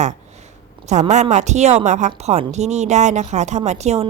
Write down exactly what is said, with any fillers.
สามารถมาเที่ยวมาพักผ่อนที่นี่ได้นะคะถ้ามาเที่ยว